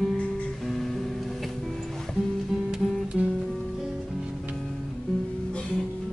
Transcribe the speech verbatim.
(no speech)